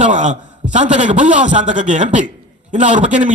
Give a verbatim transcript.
ಶಾಂತಕಾಗೆ ಬೊಯ್ಯ ಶಾಂತಕಾಗೆ M P ಇನ್ನು ಅವ್ರ ಬಗ್ಗೆ ನಿಮ್ಗೆ